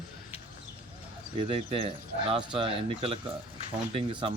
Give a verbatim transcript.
ఏదైతే రాష్ట్ర ఎన్నికల కౌంటింగ్